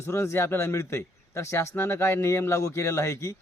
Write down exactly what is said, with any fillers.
insurance जे आपल्याला मिळतंय तर शासनानं काय नियम लागू केलेला आहे की